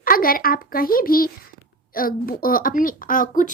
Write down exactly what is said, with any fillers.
अगर आप कहीं भी अपनी कुछ